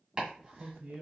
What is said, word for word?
Okay